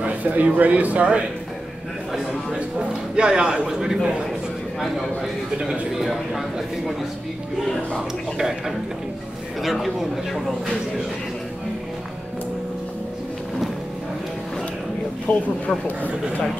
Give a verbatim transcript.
Right, so are you ready to start? Yeah, yeah, I was ready for it. I know. I, Good to meet you. Uh, I think when you speak, you will come. Okay. I'm thinking, there are people in the front over there too. Pull for purple for the type.